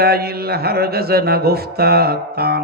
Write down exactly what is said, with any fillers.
হারগাজ না গুফতা